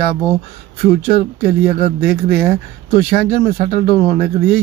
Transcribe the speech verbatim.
आप वो फ्यूचर के लिए अगर देख रहे हैं तो शेंजन में सेटल डाउन होने के लिए